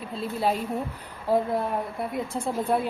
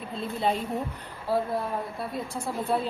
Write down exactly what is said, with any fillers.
फली भी लाई हूँ और काफ़ी अच्छा सा बाज़ार